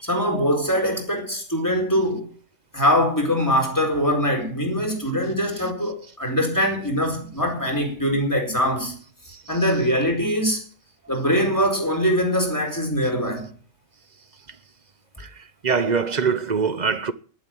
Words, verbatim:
Somehow both sides expect student to have become master overnight. Meanwhile, students just have to understand enough, not panic during the exams. And the reality is, the brain works only when the snacks is nearby. Yeah, you're absolutely true. Uh, true.